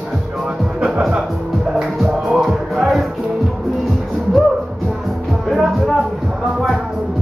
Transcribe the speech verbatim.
Mira, mira,